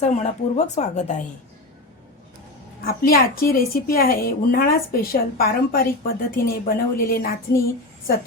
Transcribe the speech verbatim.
मनपूर्वक स्वागत आहे। आपली आजची रेसिपी आहे उन्हाळा स्पेशल पारंपरिक पद्धतीने बनवलेले नाचणी सत्तू।